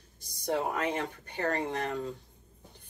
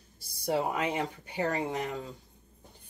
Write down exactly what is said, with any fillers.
So I am preparing them